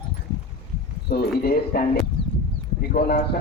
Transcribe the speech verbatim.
So ఇదే standing trikonasan.